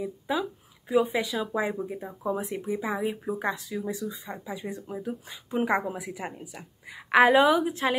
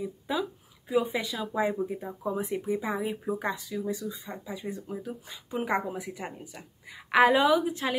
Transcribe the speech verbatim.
temps puis on fait shampoing pour que tu commencer préparer pour casser mais sur page Facebook tout pour nous commencer challenge ça. Alors challenge